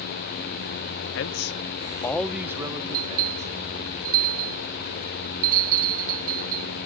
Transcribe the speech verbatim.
Hence, all these relative ends.